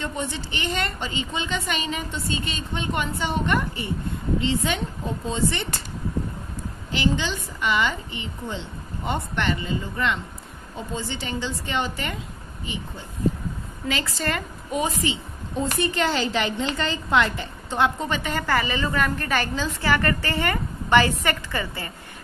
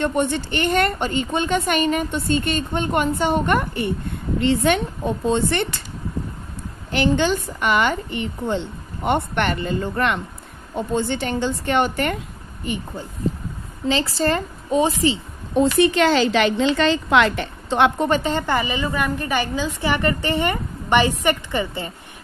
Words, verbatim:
Opposite ए है और equal का साइन है तो सी के इक्वल कौन सा होगा, ए। Reason opposite angles are equal of parallelogram. Opposite angles क्या होते हैं, इक्वल। नेक्स्ट है ओसी। ओसी क्या है, डायगोनल का एक पार्ट है। तो आपको पता है पैरेललोग्राम के डायगोनल्स क्या करते हैं, बाइसेक्ट करते हैं।